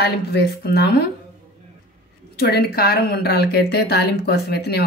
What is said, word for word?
తాలింపు వేసుకుందాము. చూడండి, కారం ఉండ్రాలకైతే తాలింపు కోసం అయితే నేను